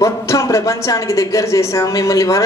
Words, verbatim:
మొత్తం ప్రపంచానికి దగ్గర చేశాం మిమ్మల్ని.